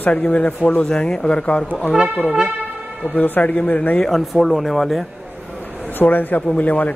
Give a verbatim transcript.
Side के mirror fold हो जाएंगे। अगर कार को अनलॉक करोगे तो दो साइड के मिरर नहीं अनफोल्ड होने वाले हैं। सोलह इंच के आपको मिलने वाले